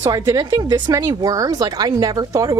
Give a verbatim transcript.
So I didn't think this many worms, like I never thought it would